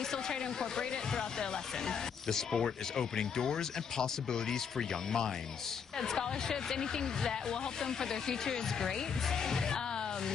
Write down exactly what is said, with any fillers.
We still try to incorporate it throughout the lesson. The sport is opening doors and possibilities for young minds. And scholarships, anything that will help them for their future is great. Um,